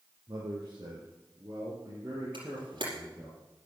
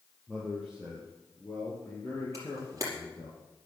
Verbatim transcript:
Mother said, "Well, be very careful, you know."